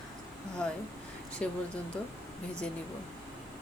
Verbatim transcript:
হয় সে পর্যন্ত ভেজে নিব।